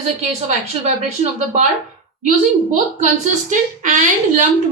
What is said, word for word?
is a case of axial vibration of the bar using both consistent and lumped